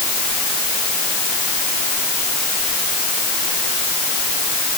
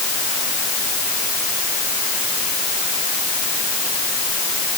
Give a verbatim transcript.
(no speech)